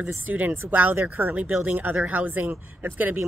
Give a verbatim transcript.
the students while they're currently building other housing that's going to be